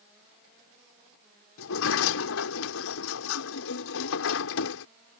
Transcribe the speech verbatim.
(no speech)